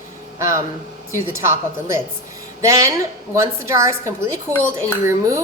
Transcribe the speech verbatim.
um, to the top of the lids. Then, once the jar is completely cooled and you remove